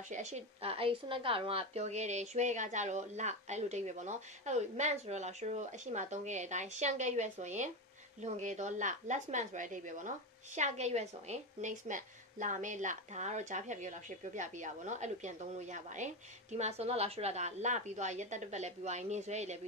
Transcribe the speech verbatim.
I should I soon got around Pioge, Shuega, La, I look at Ribono. Oh, man's roll, Shima don't get I shan't get you as well. Longe do la, last man's right, Ribono. Shall get you as well, next man, La me la, Taro Jap have your ship, Yabia, no, Elupian don't know Yaba, eh? Dimasono La Shurada, La Pidua, yet that develop you are in Israel.